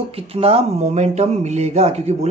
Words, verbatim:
कितना मोमेंटम मिलेगा, क्योंकि